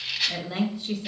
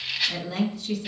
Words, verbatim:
At length she said,